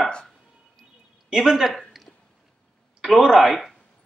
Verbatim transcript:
Even the chloride